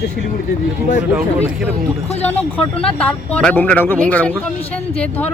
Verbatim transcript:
শিলিগুড়িতে দুঃখজনক ঘটনা। তারপর কমিশন যে ধর